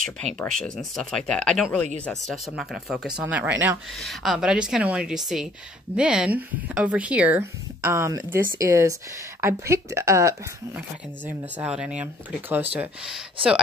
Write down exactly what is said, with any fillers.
extra paintbrushes and stuff like that. I don't really use that stuff, so I'm not going to focus on that right now. Um, but I just kind of wanted you to see. Then over here, um, this is, I picked up, I don't know if I can zoom this out any, I'm pretty close to it. So